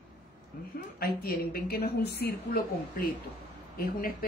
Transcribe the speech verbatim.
Uh-huh. Ahí tienen, ven que no es un círculo completo, es una especie